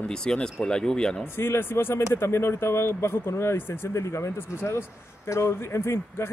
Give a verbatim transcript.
condiciones por la lluvia, ¿no? Sí, lastimosamente también ahorita va bajo con una distensión de ligamentos cruzados, pero en fin, Gaje